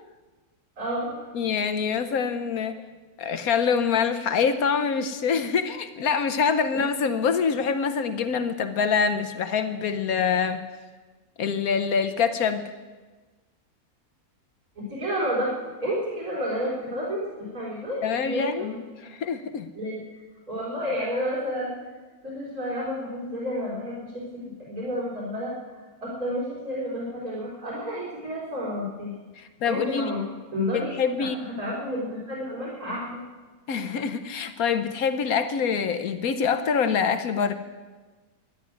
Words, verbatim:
اه. يعني مثلا خل وملح اي طعم مش لا مش هقدر ان انا مثلا، بصي مش بحب مثلا الجبنه المتبله، مش بحب ال ال ال- الكاتشب. انت كده ما ده انت كده ما ده انت خلاص انت بتفهمي دول تمام يعني. بيفهم. لا، والله يعني انا مثلا كل شويه واحده صاحبتي تقول لي انا بحب الشيبسي الجبنه المتبله اكتر من الشيبسي اللي بالخل والملح، قال لها انت كده لسه ما نضجتيش. طب انت قولي لي، لما تنضجي بتحبي هتعرفي ان بالخل والملح احلى. طيب بتحبي الاكل البيتي اكتر ولا اكل بره؟